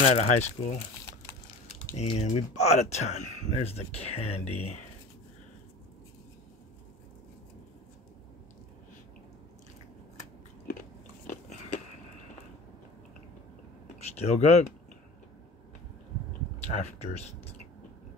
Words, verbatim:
Out of high school, and we bought a ton. There's the candy. Still good. After